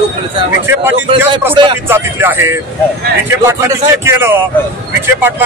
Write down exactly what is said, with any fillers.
विखे पाटील त्याच प्रस्तावित जातीतले आहेत. विखे पाटलांनी जे केलं विखे पाटला